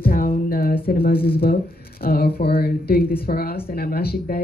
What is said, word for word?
town uh, cinemas as well uh, for doing this for us, and I'm Ashik Dai.